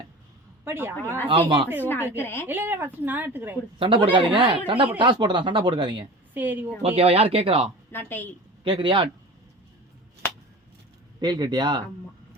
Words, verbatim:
ஆமா இல்ல இல்ல ஃபர்ஸ்ட் நான் எடுத்துக்கறேன். சண்டை போடுகாதீங்க. சண்டை போடு டாஸ் போடுறேன். சண்டை போடுகாதீங்க. சரி ஓகே. ஓகேவா? யார் கேக்குறா? நான் டெயில். கேக்குறியா? டெயில் கேட்டியா? ஆமா.